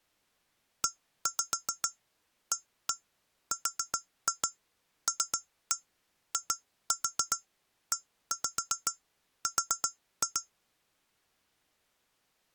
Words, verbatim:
(no speech)